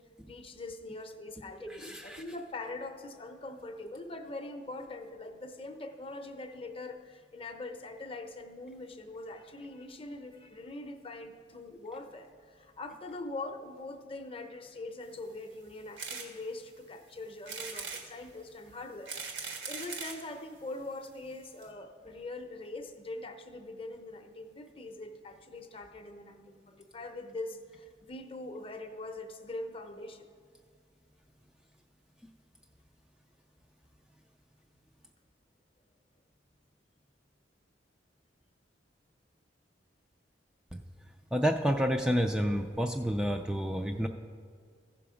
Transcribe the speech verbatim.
reach this near space altitude. I think the paradox is uncomfortable but very important. Like the same technology that later enabled satellites and moon mission was actually initially re- redefined through warfare. After the war, both the United States and Soviet Union actually raced to capture German rocket scientists and hardware. In this sense, I think Cold War space uh, real race didn't actually begin in the nineteen fifties. It actually started in the nineteen forty-five with this V two, where it was its grim foundation. Uh, that contradiction is impossible uh, to ignore.